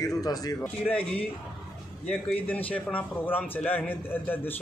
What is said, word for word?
तस्दीक की रहेगी। ये कई दिन से अपना प्रोग्राम चला है।